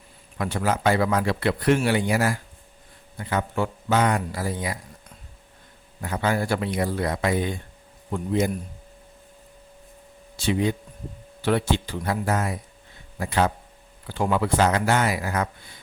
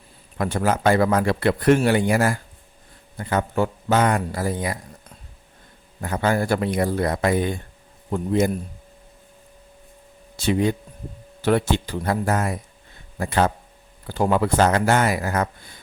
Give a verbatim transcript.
ผ่อนชำระไปประมาณเกือบเกือบครึ่งอะไรเงี้ยนะนะครับรถบ้านอะไรเงี้ยนะครับท่านก็จะมีเงินเหลือไปหมุนเวียนชีวิตธุรกิจของท่านได้นะครับก็โทรมาปรึกษากันได้นะครับ